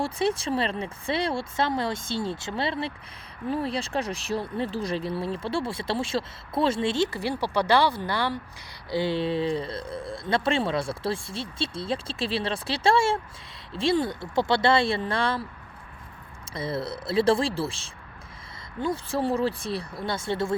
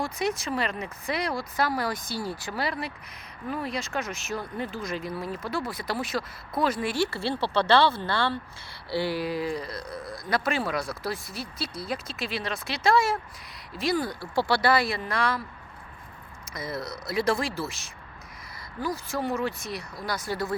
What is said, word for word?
Оцей чимерник – це от саме осінній чимерник. Ну, я ж кажу, що не дуже він мені подобався, тому що кожен рік він попадав на, е, на приморозок. Тобто, він, тільки, як тільки він розквітає, він попадає на е, льодовий дощ. Ну, в цьому році у нас льодовий